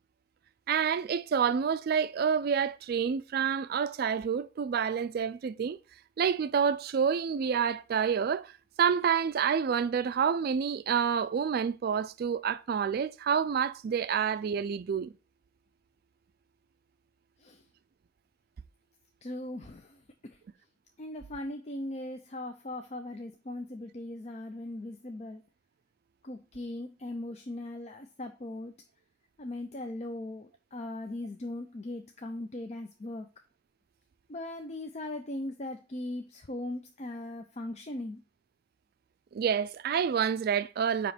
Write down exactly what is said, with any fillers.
And it's almost like uh, we are trained from our childhood to balance everything, like without showing we are tired. Sometimes I wonder how many uh, women pause to acknowledge how much they are really doing. True. And the funny thing is, half of our responsibilities are invisible: cooking, emotional support, uh, mental load. Uh, these don't get counted as work. But these are the things that keeps homes uh, functioning. Yes, I once read a line